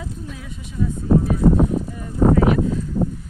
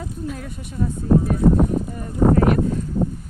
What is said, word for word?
Туннелі, що ще раз іде в Україні.